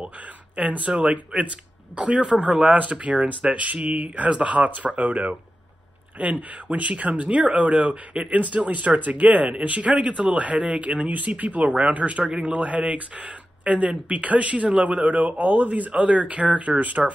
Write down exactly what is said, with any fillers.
And so, like, it's clear from her last appearance that she has the hots for Odo. And when she comes near Odo, it instantly starts again. And she kind of gets a little headache, and then you see people around her start getting little headaches. And then because she's in love with Odo, all of these other characters start